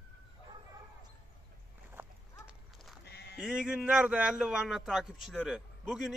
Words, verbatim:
İyi günler değerli Varna takipçileri. Bugün